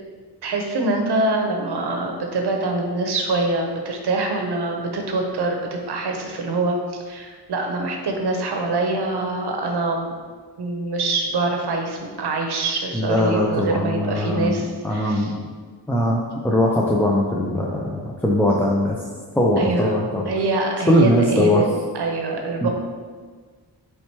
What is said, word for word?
تحس إن أنت لمّا بتبعد عن الناس شوية بترتاح والّا بتتوتر، بتبقى حاسس اللي هو لأ أنا محتاج ناس حواليّا، أنا مش باعرف أعيس أعيش لا، لا، من غير ما طبعًا يبقى في ناس؟ أنا م آه، الراحة طبعًا في ال في البُعد عن الناس طبعًا، أيوه، طبعًا، طبعًا، هي مش كل هي ال الناس هي طبعًا. ال أيوه الب إمم.